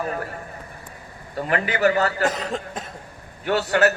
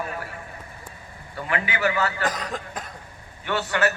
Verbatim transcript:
तो मंडी बर्बाद कर दी, जो सड़क